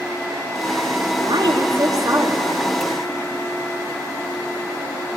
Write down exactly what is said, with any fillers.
Why is it so solid?